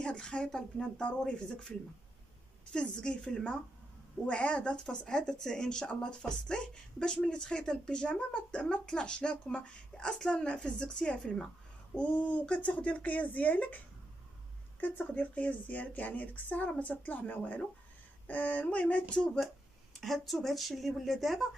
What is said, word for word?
هاد الخيط البنات ضروري يفزك في الماء، تفزقيه في الماء وعاده تفص عاده ان شاء الله تفصليه باش ملي تخيطي البيجامه ما ما تطلعش لكم اصلا فزقتيها في الماء. وكتاخدي القياس ديالك كتاخدي القياس ديالك يعني هذيك الساعه راه ما تطلع ما والو. آه المهم هاد الثوب هاد الثوب هادشي اللي ولا دابا